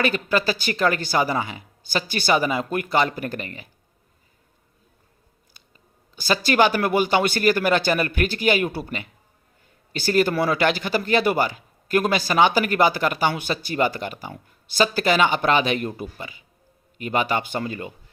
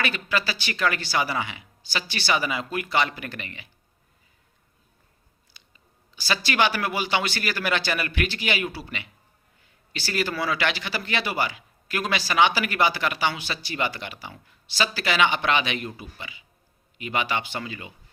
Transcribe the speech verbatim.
प्रत्यक्ष काल की साधना है, सच्ची साधना है, कोई काल्पनिक नहीं है। सच्ची बात मैं बोलता हूँ, इसीलिए तो मेरा चैनल फ्रीज किया यूट्यूब ने, इसीलिए तो मोनेटाइज खत्म किया दो बार, क्योंकि मैं सनातन की बात करता हूँ, सच्ची बात करता हूँ। सत्य कहना अपराध है यूट्यूब पर, ये बात आप समझ लो।